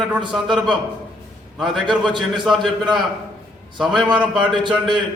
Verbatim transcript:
సందర్భం నా దగ్గరకు వచ్చి ఎన్నిసార్లు చెప్పినా సమయమానం పాటించండి.